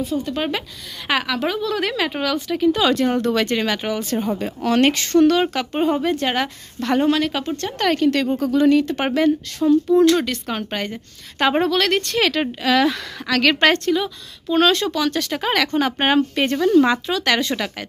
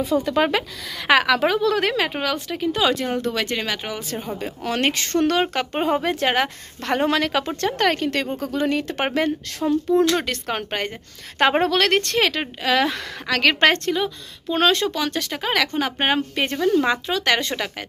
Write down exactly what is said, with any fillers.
ফেলতে পারবেন। আর আবারও বলে দিই ম্যাটেরিয়ালসটা কিন্তু অরিজিনাল দুবাই চেরি ম্যাটেরিয়ালসের হবে, অনেক সুন্দর কাপড় হবে। যারা ভালো মানে কাপড় চান তারা কিন্তু এই বোরকাগুলো নিতে পারবেন সম্পূর্ণ ডিসকাউন্ট প্রাইসে। তো আবারও বলে দিচ্ছি এটার আগের প্রাইস ছিল পনেরোশো পঞ্চাশ টাকা, আর এখন আপনারা পেয়ে যাবেন মাত্র তেরোশো টাকায়।